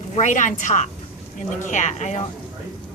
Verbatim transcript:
right on top in the cat. I don't